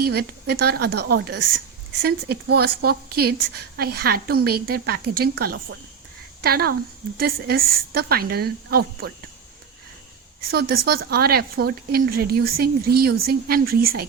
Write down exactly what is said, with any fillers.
with, with our other orders. Since it was for kids, I had to make their packaging colorful. Ta-da! This is the final output. So this was our effort in reducing, reusing and recycling.